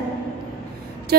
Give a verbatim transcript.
(no speech)